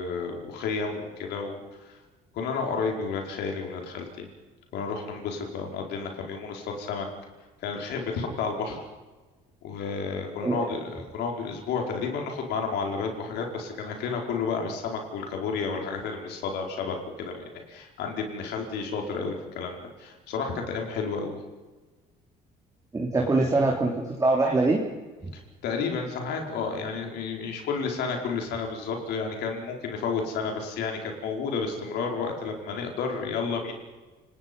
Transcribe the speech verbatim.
وخيم وكده. وكنا انا وقرايبي ولاد خالي وولاد خالتي كنا نروح ننبسط بقى، نقضي لنا كام يوم ونصطاد سمك. كان الخيم بيتحط على البحر، وكنا نقعد كنا نقعد الاسبوع تقريبا ناخد معانا معلبات وحاجات، بس كان اكلنا كله بقى من السمك والكابوريا والحاجات اللي بنصطادها وشبك وكده. يعني عندي ابن خالتي شاطر قوي في الكلام ده. بصراحه كانت ايام حلوه قوي. انت كل سنه كنت بتطلعوا الرحله دي؟ تقريبا ساعات اه يعني مش كل سنه كل سنه بالظبط، يعني كان ممكن نفوت سنه، بس يعني كانت موجوده باستمرار وقت لما نقدر يلا بينا.